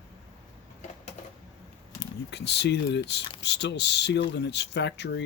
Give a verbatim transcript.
You can see that it's still sealed in its factory